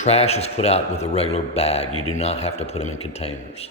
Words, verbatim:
Trash is put out with a regular bag. You do not have to put them in containers.